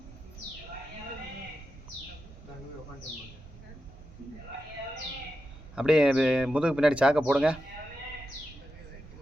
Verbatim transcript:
அப்படியே முதுகு பின்னாடி சாக்கை போடுங்க.